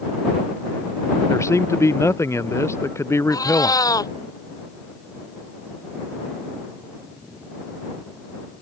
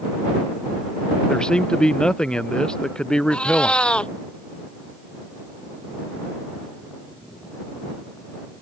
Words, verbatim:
There seemed to be nothing in this that could be repellent.